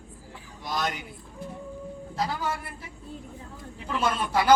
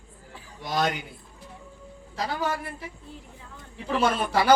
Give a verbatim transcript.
వారిని. తన వారిని అంటే ఇప్పుడు మనము తన